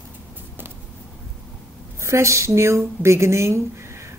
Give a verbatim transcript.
fresh new beginning,